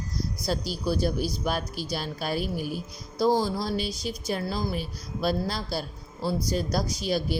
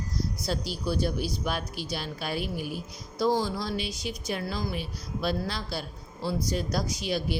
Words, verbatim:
सती को जब इस बात की जानकारी मिली तो उन्होंने शिव चरणों में वंदना कर उनसे दक्ष यज्ञ